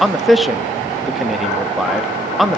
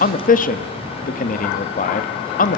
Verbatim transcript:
On the fishing, the Canadian replied. On the